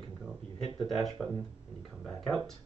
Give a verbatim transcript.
You can go, you hit the dash button and you come back out.